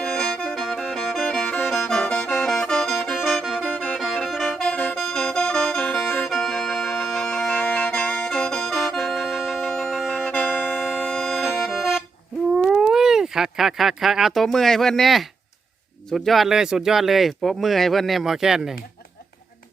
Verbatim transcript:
คักคักคักคักเอาตัวมือให้เพื่อนเนี่ยสุดยอดเลยสุดยอดเลยปรบมือให้เพื่อนเนี่ยหมอแค้นเนี่ย